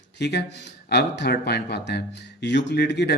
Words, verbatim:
ठीक है, अब थर्ड पॉइंट पाते हैं, यूक्लिड की